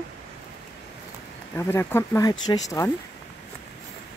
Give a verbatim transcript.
Aber da kommt man halt schlecht ran.